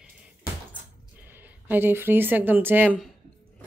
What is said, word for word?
আর এই ফ্রিজ একদম জ্যাম।